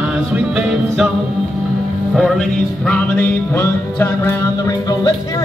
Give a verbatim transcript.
A sweet babe song, four ladies promenade, one time round the ring go. Let's hear it.